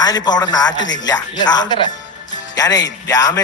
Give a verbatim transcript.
ഞാനിപ്പോ അവിടെ നാട്ടിലില്ല. ഞാനേ രാമ